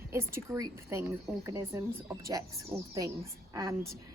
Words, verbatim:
is to group things, organisms, objects or things, and